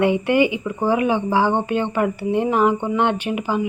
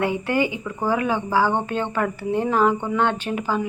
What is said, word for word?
అయితే ఇప్పుడు కూరలోకి బాగా ఉపయోగపడుతుంది. నాకున్న అర్జెంట్ పనులు